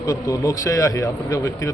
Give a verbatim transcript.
करतो लोकशाही आहे, आपण त्या व्यक्तिगत